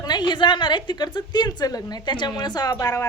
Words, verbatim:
नाही, हे जाणार आहे तिकडचं तीनचं लग्न आहे, त्याच्यामुळे सव्वा बारा